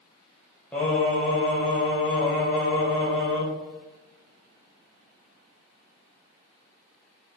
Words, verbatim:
(no speech)